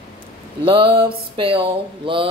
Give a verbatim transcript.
Love spell love.